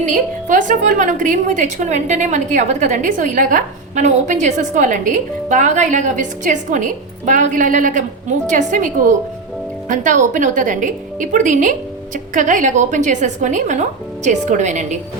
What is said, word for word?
దీన్ని first of all మనం cream తెచ్చుకుని వెంటనే మనకి అవ్వదు కదండి. సో ఇలాగా మనం ఓపెన్ చేసేసుకోవాలండి. బాగా ఇలాగా విస్క్ చేసుకొని బాగా ఇలా ఇలాగా మూవ్ చేస్తే మీకు అంతా ఓపెన్ అవుతుందండి. ఇప్పుడు దీన్ని చక్కగా ఇలాగ ఓపెన్ చేసేసుకొని మనం చేసుకోవడమేనండి.